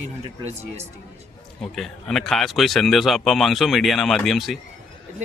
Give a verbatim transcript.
तीन hundred plus GST. Okay, અને ખાસ કોઈ સંદેશો આપવા માંગશો મીડિયાના માધ્યમથી?